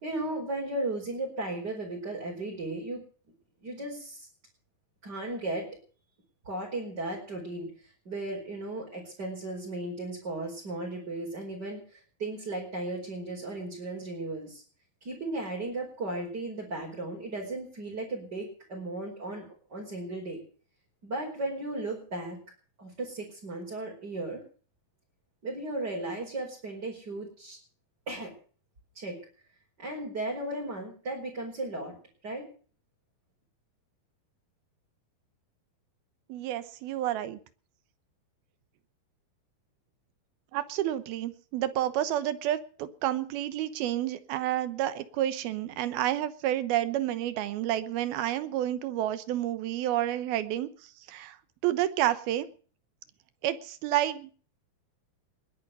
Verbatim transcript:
You know, when you're using a private vehicle every day, you you just can't get caught in that routine where you know expenses, maintenance costs, small repairs, and even things like tire changes or insurance renewals keeping adding up quality in the background. It doesn't feel like a big amount on on single day, but when you look back after six months or a year, maybe you realize you have spent a huge check, and then over a month that becomes a lot, right? Yes, you are right. Absolutely. The purpose of the trip completely changed uh, the equation, and I have felt that the many times, like when I am going to watch the movie or heading to the cafe, it's like